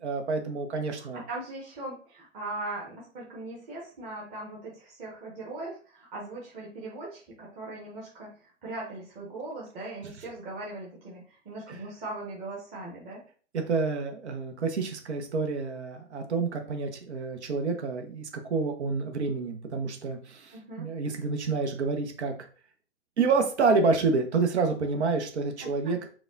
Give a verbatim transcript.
Э, поэтому, А конечно. там же еще, а, насколько мне известно, там вот этих всех героев озвучивали переводчики, которые немножко прятали свой голос, да, и они все разговаривали такими немножко гнусавыми голосами, да? Это, э, классическая история о том, как понять, э, человека, из какого он времени. Потому что, Мгм. э, если ты начинаешь говорить как: "И восстали машины!", то ты сразу понимаешь, что этот человек